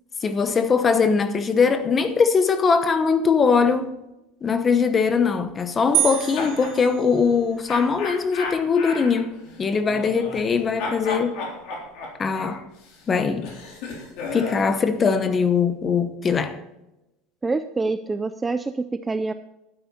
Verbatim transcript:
Se você for fazer ele na frigideira, nem precisa colocar muito óleo na frigideira, não. É só um pouquinho, porque o, o salmão mesmo já tem gordurinha. E ele vai derreter e vai fazer a. Vai ficar fritando ali o, o filé. Perfeito. E você acha que ficaria